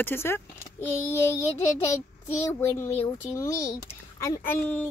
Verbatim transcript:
What is it? Yeah, yeah, yeah, they do windmill to me. And, and